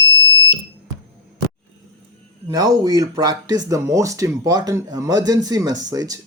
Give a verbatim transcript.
Now we will practice the most important emergency message